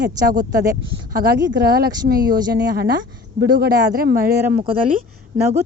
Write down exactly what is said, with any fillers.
ಹೆಚ್ಚಾಗುತ್ತದೆ. ಹಾಗಾಗಿ ಗೃಹಲಕ್ಷ್ಮಿ ಯೋಜನೆಯ ಹಣ ಬಿಡುಗಡೆ ಆದರೆ ಮಹಿಳೆಯರ ಮುಖದಲ್ಲಿ ನಗು